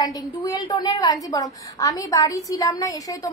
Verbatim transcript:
dual টোনের গাঞ্জি বরং আমি বাড়ি ছিলাম না, এসে